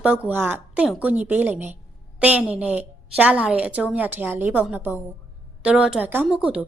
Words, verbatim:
ပုဂ္ဂိုလ်ဟာတင့်ကိုကူညီပေးလိမ့်မယ်။တင်းအနေနဲ့ရလာတဲ့အကျိုးမြတ်ထရာလေးပုံနှစ်ပုံကိုသူတို့အတွက်ကောင်းမှုကုသိုလ်